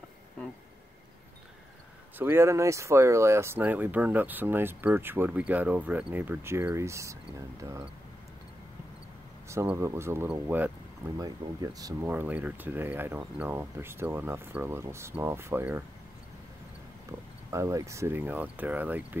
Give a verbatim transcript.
So we had a nice fire last night. We burned up some nice birch wood we got over at neighbor Jerry's, and uh, some of it was a little wet. We might go get some more later today. I don't know. There's still enough for a little small fire. But I like sitting out there. I like being